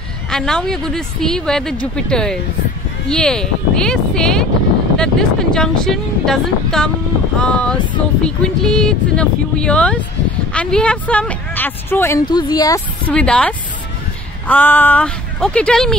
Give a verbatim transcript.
And now we are going to see where the Jupiter is. Yay! They say that this conjunction doesn't come uh, so frequently, it's in a few years. And we have some astro enthusiasts with us. Uh, okay, tell me.